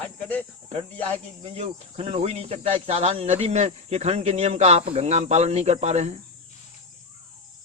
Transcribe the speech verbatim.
कर दिया है कि जो खनन हो ही नहीं सकता एक साधारण नदी में कि खनन के नियम का आप गंगा में पालन नहीं कर पा रहे हैं।